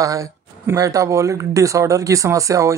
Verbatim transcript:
है। Metabolic disorder की समस्या हो